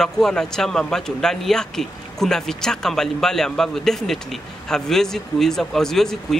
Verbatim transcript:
Tutakuwa na chama ambacho ndani yake kuna vichaka mbalimbali ambavyo definitely haviwezi kuiza haziwezi